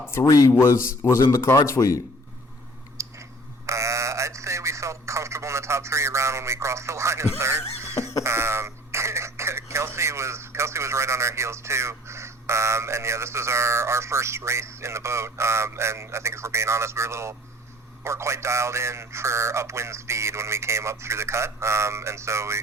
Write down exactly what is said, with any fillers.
three was, was in the cards for you? Uh, I'd say we felt comfortable in the top three around when we crossed the line in third. um, Kelsey was Kelsey was right on our heels too. Um, and yeah, this was our, our first race in the boat. Um, and I think if we're being honest, we were a little weren't quite dialed in for upwind speed when we came up through the cut. Um, and so we